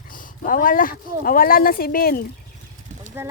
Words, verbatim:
Mawala, mawala na si Ben.